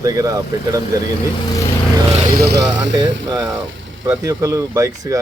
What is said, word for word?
దగ్గర పెట్టడం జరిగింది. ఇదొక అంటే ప్రతి ఒక్కరు బైక్స్